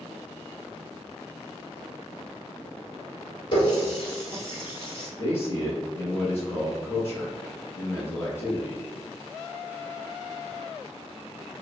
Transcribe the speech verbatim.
They see it in what is called culture and mental activity.